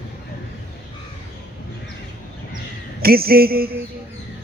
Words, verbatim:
किसी